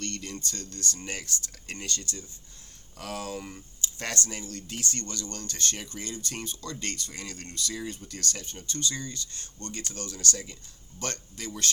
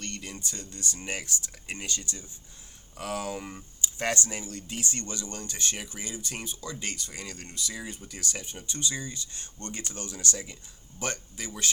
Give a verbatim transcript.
lead into this next initiative. Um, fascinatingly, D C wasn't willing to share creative teams or dates for any of the new series, with the exception of two series. We'll get to those in a second. But they were